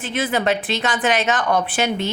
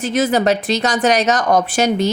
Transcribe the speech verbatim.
MCQs number three का answer आएगा option B